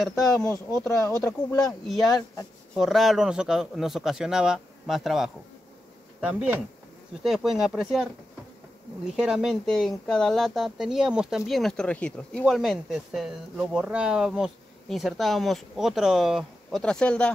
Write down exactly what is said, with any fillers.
Insertábamos otra, otra cúpula y ya forrarlo nos, nos ocasionaba más trabajo. También, si ustedes pueden apreciar, ligeramente en cada lata teníamos también nuestros registros. Igualmente, se, lo borrábamos, insertábamos otro, otra celda